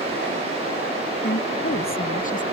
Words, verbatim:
And please, so much.